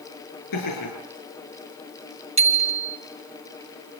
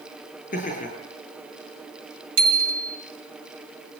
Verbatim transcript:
(no speech)